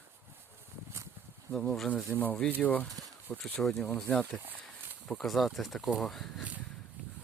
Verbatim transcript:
Давно вже не знімав відео. Хочу сьогодні вам зняти, показати такого